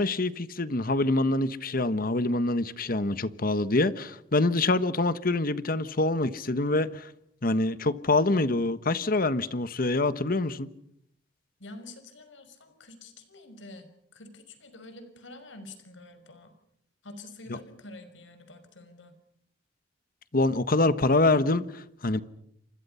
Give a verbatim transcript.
şeyi fixledin. Havalimanından hiçbir şey alma, havalimanından hiçbir şey alma, çok pahalı diye. Ben de dışarıda otomat görünce bir tane su almak istedim ve yani çok pahalı mıydı o? Kaç lira vermiştim o suya ya, hatırlıyor musun? Yanlış hatırlamıyorsam kırk iki miydi? kırk üç müydü? Öyle bir para vermiştin galiba. Hatır Ya sayılır bir paraydı yani baktığında. ulan o kadar para verdim. Hani